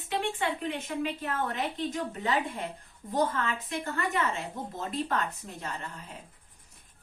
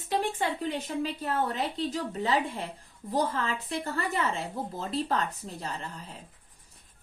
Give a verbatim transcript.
Systemic circulation में क्या हो रहा है कि जो ब्लड है वो हार्ट से कहाँ जा रहा है, वो बॉडी पार्ट्स में जा रहा है।